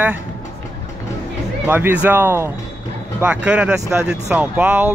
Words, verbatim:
Uma visão bacana da cidade de São Paulo.